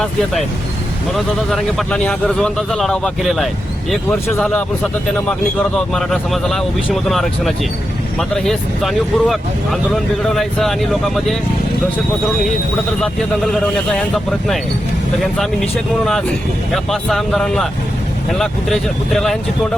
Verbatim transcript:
त्रास देत आहेत। मनोजदादा जरांगे पाटलांनी हा गरजवंताचा लढा उभा केलेला आहे। एक वर्ष झालं आपण सातत्यानं मागणी करत आहोत मराठा समाजाला ओबीसी मधून आरक्षणाची, मात्र हे जाणीवपूर्वक आंदोलन बिघडवण्याचं आणि लोकांमध्ये दहशत पसरवून ही कुठंतरी जातीय दंगल घडवण्याचा यांचा प्रयत्न आहे। तर यांचा आम्ही निषेध म्हणून आज या पाच सहा आमदारांना यांना कुत्र्याच्या कुत्र्याला यांची तोंड